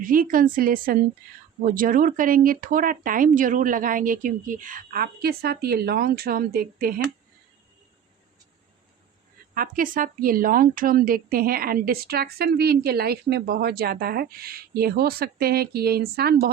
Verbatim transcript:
Reconciliation वो ज़रूर करेंगे, थोड़ा टाइम ज़रूर लगाएंगे, क्योंकि आपके साथ ये लॉन्ग टर्म देखते हैं आपके साथ ये लॉन्ग टर्म देखते हैं एंड डिस्ट्रैक्शन भी इनके लाइफ में बहुत ज़्यादा है। ये हो सकते हैं कि ये इंसान बहुत